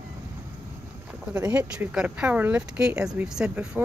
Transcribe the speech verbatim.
Quick look at the hitch. We've got a power lift gate, as we've said before.